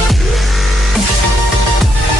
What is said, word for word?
(no speech)